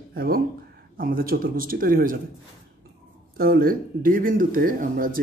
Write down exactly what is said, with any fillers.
এবং আমাদের চতুর্ভুজটি তৈরি হয়ে যাবে। তাহলে ডি বিন্দুতে আমরা যে